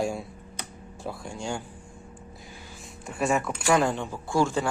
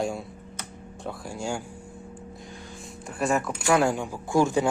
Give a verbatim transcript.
trochę, nie? Trochę zakopcone, no bo kurde